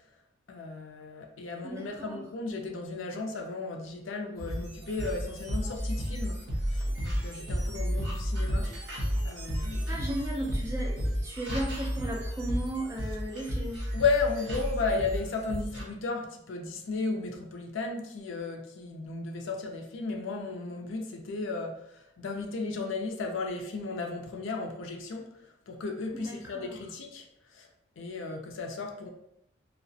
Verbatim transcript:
Euh, et avant de me mettre à mon compte, j'étais dans une agence avant euh, digitale où euh, je m'occupais euh, essentiellement de sorties de films. Donc euh, j'étais un peu dans le monde du cinéma. Euh... Ah génial, donc tu faisais, tu es bien fait pour la promo euh, des films. Ouais, en gros, voilà, il y avait certains distributeurs type Disney ou Metropolitan qui, euh, qui donc, devaient sortir des films. Et moi, mon, mon but, c'était euh, d'inviter les journalistes à voir les films en avant-première, en projection, pour qu'eux puissent écrire des critiques et euh, que ça sorte pour